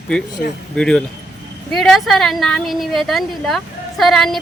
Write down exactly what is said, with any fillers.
व्हिडिओला व्हिडिओ सरांना आम्ही निवेदन दिलं. सरांनी